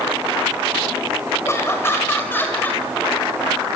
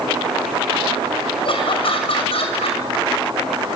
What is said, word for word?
(no speech)